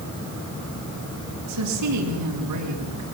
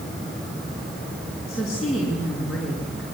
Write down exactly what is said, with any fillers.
So see and breathe.